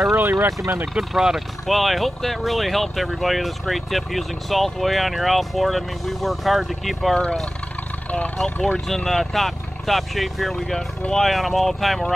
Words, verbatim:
I really recommend it. Good product. Well, I hope that really helped everybody, this great tip using Saltway on your outboard. I mean, we work hard to keep our uh, uh, outboards in uh, top top shape here. We got rely on them all the time. We're